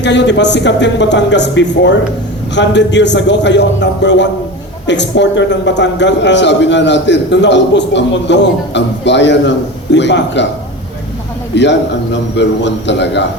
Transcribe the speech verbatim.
Kayo, di ba, sikat yung Batangas before? one hundred years ago, kayo ang number one exporter ng Batangas. Uh, Sabi nga natin, nung naubos mo ang mundo. Ang, ang bayan ng Cuenca, yan ang number one talaga.